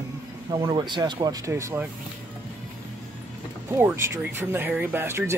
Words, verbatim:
I wonder what Sasquatch tastes like. Poured straight from the hairy bastard's